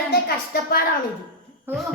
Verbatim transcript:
കഷ്ടപ്പാടാണിത്.